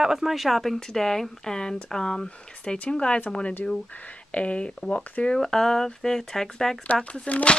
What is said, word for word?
That was my shopping today, and um, stay tuned guys, I'm going to do a walkthrough of the tags, bags, boxes, and more.